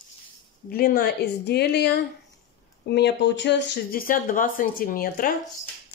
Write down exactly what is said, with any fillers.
Длина изделия у меня получилась шестьдесят два сантиметра.